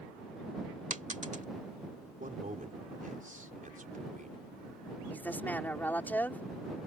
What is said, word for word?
One moment. Yes, answered the Queen. Is this man a relative?